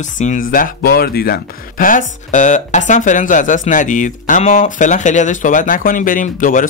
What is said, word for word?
سیزده بار دیدم. پس اصلا فرندز رو از دست ندید، اما فعلا خیلی ازش صحبت نکنیم، بریم دوباره